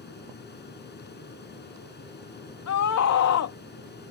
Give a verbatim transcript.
(no speech)